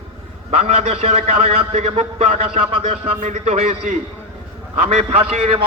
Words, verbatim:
বাংলাদেশের কারাগার থেকে মুক্ত আকাশে আপনাদের সামনে মিলিত হয়েছি। আমি ফাঁসির